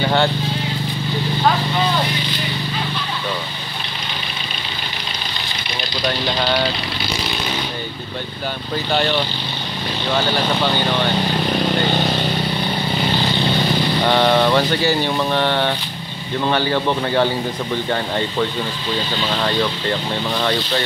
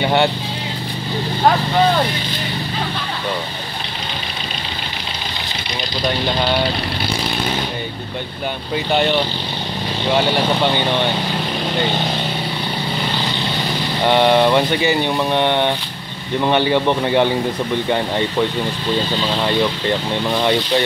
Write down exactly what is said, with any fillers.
lahat. So, ingat po tayong lahat. Okay, good vibes lang. Pray tayo. Iwala lang sa Panginoon. Okay. Uh, once again, yung mga yung mga ligabok na galing dun sa bulkan ay poisonous po yan sa mga hayop. Kaya kung may mga hayop kayo,